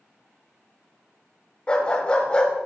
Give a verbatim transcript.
(no speech)